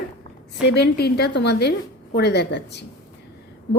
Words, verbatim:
সেভেন্টিনটা তোমাদের করে দেখাচ্ছি।